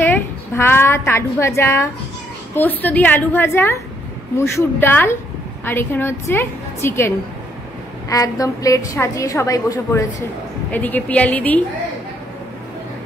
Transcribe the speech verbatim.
ভাত, আলু ভাজা, পোস্ত দিয়ে আলু ভাজা, মুসুর ডাল, আর এখানে হচ্ছে চিকেন। একদম প্লেট সাজিয়ে সবাই বসে পড়েছে। এদিকে পিয়ালিদি